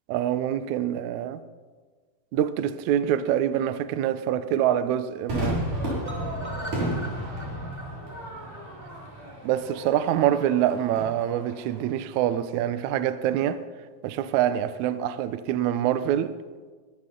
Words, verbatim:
اه ممكن آه، دكتور سترينجر تقريبا، انا فاكر ان انا اتفرجت له على جزء من... بس بصراحة مارفل لا، ما ما بتشدنيش خالص يعني. في حاجات تانية بشوفها يعني افلام احلى بكتير من مارفل.